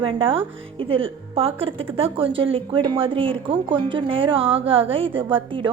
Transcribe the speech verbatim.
வேண்டாம். இது பார்க்குறதுக்கு தான் கொஞ்சம் லிக்விட் மாதிரி இருக்கும். கொஞ்சம் நேரம் ஆக ஆக இது வத்திடும்.